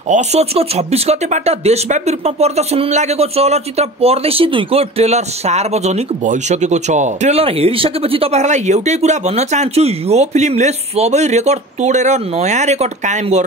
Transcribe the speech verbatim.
असोज को छब्बीस गतेबाट देशव्यापी रूपमा प्रदर्शन हुन लागेको चलचित्र परदेशी दुई को ट्रेलर सार्वजनिक भइसकेको छ। ट्रेलर हेरिसकेपछि तपाईहरुलाई एउटै कुरा भन्न चाहन्छु, यो फिल्मले सबै रेकर्ड तोडेर नयाँ रेकर्ड कायम गर्छ।